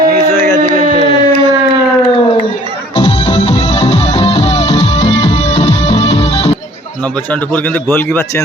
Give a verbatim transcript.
miss হয়ে গেছে কিন্তু নব্বই চন্দ্রপুর কিন্তু গোলকিপার চেঞ্জ